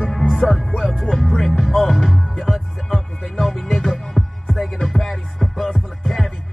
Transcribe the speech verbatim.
Serve quail to a brick, uh. Your aunties and uncles, they know me, nigga. Snake in the patties, buns full of cabbie.